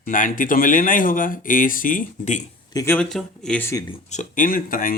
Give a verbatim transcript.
Ninety तो हमें लेना ही होगा, ए सी डी, ठीक है बच्चों, ए C D. So in triangle